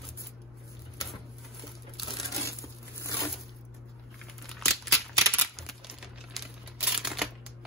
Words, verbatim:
(no speech)